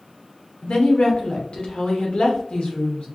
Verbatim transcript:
Then he recollected how he had left these rooms